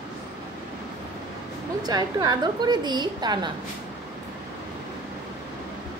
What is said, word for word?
বলছি একটু আদর করে দিই, তা না।